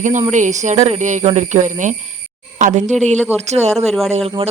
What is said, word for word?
നമ്മുടെ Asiad ready ആയിക്കൊണ്ടിരിക്കുവായിരുന്നേ. അതിൻ്റെ ഇടയിൽ കുറച്ച് വേറെ പരിപാടികൾക്കും കൂടെ